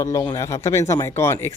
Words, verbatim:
ลดลงแล้วครับถ้าเป็นสมัยก่อน X